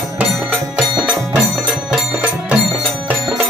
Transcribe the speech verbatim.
(no speech)